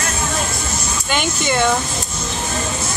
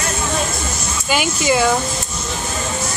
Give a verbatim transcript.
Thank you.